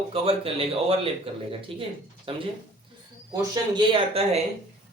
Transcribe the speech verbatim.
Cover कर लेगा, overlap कर लेगा, ठीक है, समझे। क्वेश्चन ये आता है